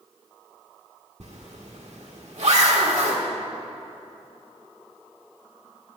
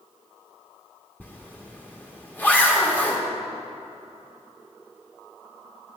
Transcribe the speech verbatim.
(no speech)